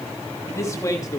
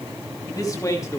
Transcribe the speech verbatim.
This is way into the